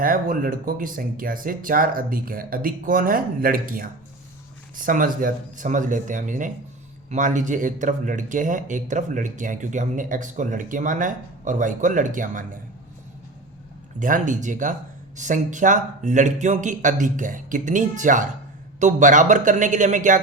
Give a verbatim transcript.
है वो लड़कों की संख्या से चार अधिक है। अधिक कौन है? लड़कियां। समझ समझ लेते हैं हम इन्हें। मान लीजिए एक तरफ लड़के हैं, एक तरफ लड़कियां हैं, क्योंकि हमने x को लड़के माना है और y को लड़कियां माना है। ध्यान दीजिएगा, संख्या लड़कियों की अधिक है। कितनी? चार। तो बराबर करने के लिए हमें क्या